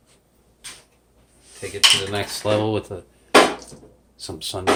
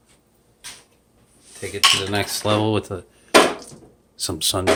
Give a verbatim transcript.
take it to the next level with a, some sun